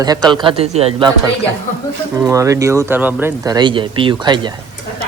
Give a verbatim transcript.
Haeckel ખાધી હતી આજ બાફર ખાય હું આ વિડીયો ઉતારવા બ્રેન તો રહી જાય પીયું ખાઈ જાય